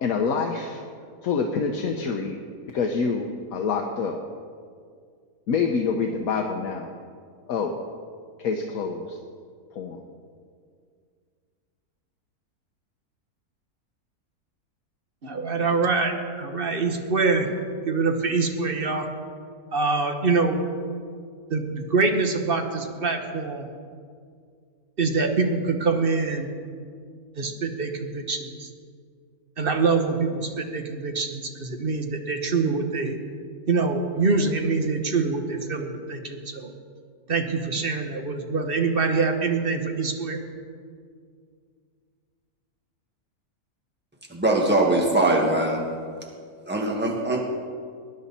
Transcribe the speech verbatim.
and a life full of penitentiary because you are locked up. Maybe you'll read the Bible now. Oh, case closed. Poem. All right, all right, all right, E Square. Give it up for E Square, y'all. Uh, you know, the, the greatness about this platform is that people can come in and spit their convictions. And I love when people spit their convictions because it means that they're true to what they, you know, usually it means they're true to what they're feeling and thinking. So thank you for sharing that with us, brother. Anybody have anything for E Square? Brother's always fire, man. I'm, I'm, I'm,